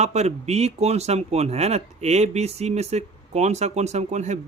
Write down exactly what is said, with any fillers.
यहाँ पर बी कौन समकोण है ना, ए बी सी में से कौन सा कौन समकोण है,